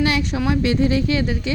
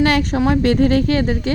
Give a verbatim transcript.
না এক সময় বেঁধে রেখে এদেরকে